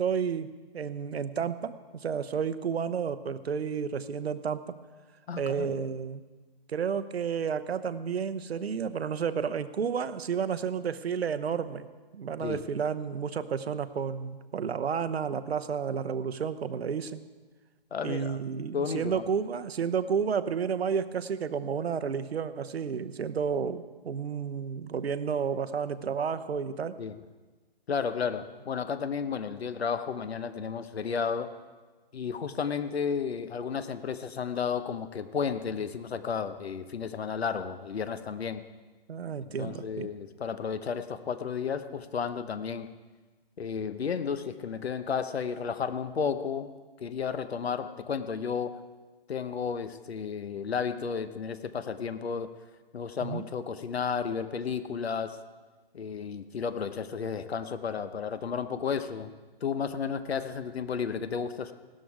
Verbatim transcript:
estoy en, en Tampa, o sea, soy cubano, pero estoy residiendo en Tampa. Ok. Eh, creo que acá también sería, pero no sé, pero en Cuba sí van a hacer un desfile enorme. Van a Sí. desfilar muchas personas por, por La Habana, la Plaza de la Revolución, como le dicen. Ah, mira, qué Y siendo bonito. Cuba, siendo Cuba, el primero de mayo es casi que como una religión, casi siendo un gobierno basado en el trabajo y tal. Sí. Claro, claro. Bueno, acá también, bueno, el día del trabajo, mañana tenemos feriado y justamente algunas empresas han dado como que puente, le decimos acá, eh, fin de semana largo, el viernes también. Ah, entiendo. Entonces, para aprovechar estos cuatro días, justo ando también eh, viendo si es que me quedo en casa y relajarme un poco. Quería retomar, te cuento, yo tengo este, el hábito de tener este pasatiempo, me gusta Ujú. mucho cocinar y ver películas, eh, y quiero aprovechar estos días de descanso para, para retomar un poco eso. ¿Tú más o menos qué haces en tu tiempo libre? ¿Qué te gustas?